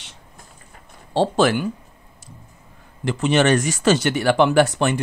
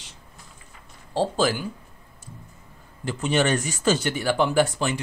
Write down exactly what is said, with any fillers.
open, dia punya resistance jadi lapan belas perpuluhan